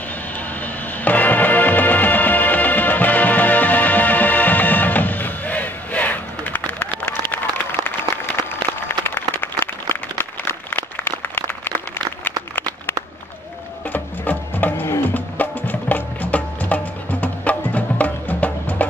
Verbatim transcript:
(no speech)